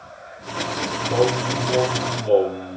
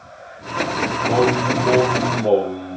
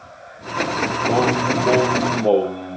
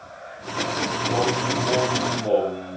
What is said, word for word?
Mum, mum, mum.